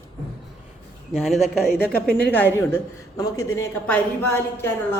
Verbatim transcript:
ഞാനിതൊക്കെ ഇതൊക്കെ പിന്നെ ഒരു കാര്യമുണ്ട്, നമുക്കിതിനെയൊക്കെ പരിപാലിക്കാനുള്ള